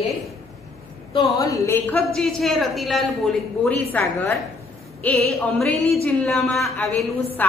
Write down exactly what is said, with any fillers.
તો લેખક જે છે રતિલાલ બોરીસાગર એ અમરેલી જિલ્લામાં આવેલું